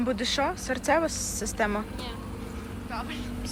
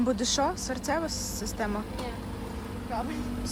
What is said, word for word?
Буде що? Серцева система? Ні.